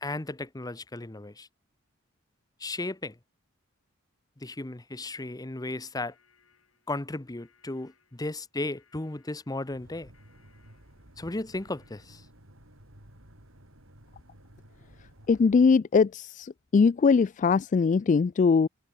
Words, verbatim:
and the technological innovation, shaping the human history in ways that contribute to this day, to this modern day. So, what do you think of this? Indeed, it's equally fascinating to